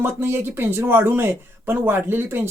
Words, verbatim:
मत नाहीये की पेन्शन वाढू नये, पण वाढलेली पेन्शन